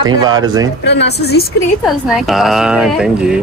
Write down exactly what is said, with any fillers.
Tem pra, vários, hein? Para nossas inscritas, né? Que ah, entendi.